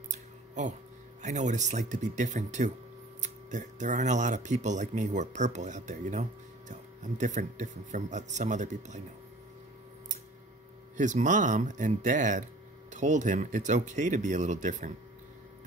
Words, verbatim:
Oh, I know what it's like to be different too. There, there aren't a lot of people like me who are purple out there, you know? So I'm different, different from some other people I know. His mom and dad told him it's okay to be a little different.